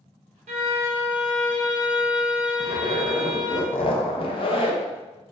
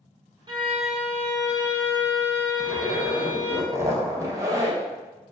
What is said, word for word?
(no speech)